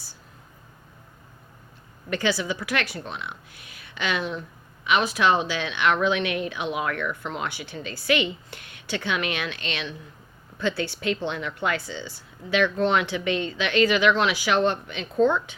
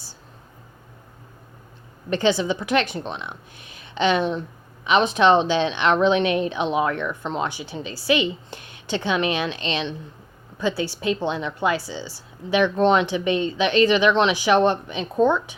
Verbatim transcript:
because of the protection going on. Um, I was told that I really need a lawyer from Washington, D C to come in and put these people in their places. They're going to be, they're either they're going to show up in court